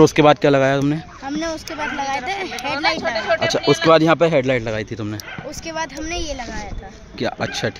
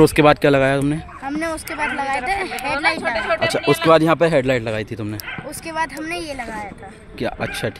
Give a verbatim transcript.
उसके बाद क्या लगाया तुमने? हमने उसके बाद लगाए थे हेडलाइट लगाया। अच्छा, उसके बाद यहाँ पे हेडलाइट लगाई थी तुमने? उसके बाद हमने ये लगाया था क्या? अच्छा ठीक।